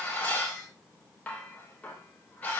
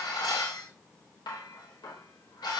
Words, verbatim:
(no speech)